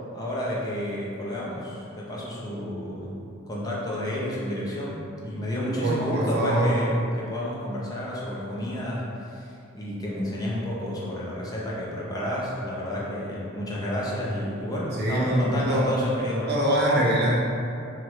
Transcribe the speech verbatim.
ahora de que colgamos. De paso su contacto de él y su dirección. Y me dio Por, muchísimo por gusto pues favor. que, que podamos conversar sobre comida y que me enseñes un poco sobre la receta que preparas. La verdad que muchas gracias y, y bueno, Sí, estamos en contacto no, entonces, querido. no lo vayas a revelar.